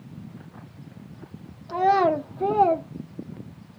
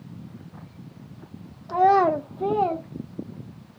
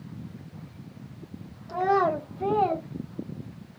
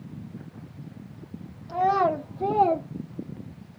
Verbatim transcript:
I got a fish.